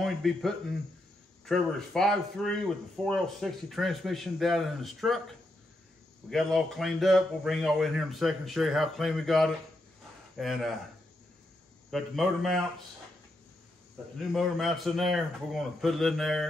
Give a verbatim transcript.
going to be putting Trevor's five three with the four L sixty transmission down in his truck. We got it all cleaned up. We'll bring y'all in here in a second and show you how clean we got it. And uh, got the motor mounts, got the new motor mounts in there. We're going to put it in there